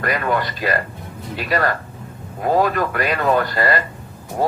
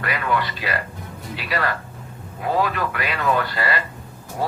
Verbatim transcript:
Brain wash किया है, ठीक है ना। वो जो ब्रेन वॉश है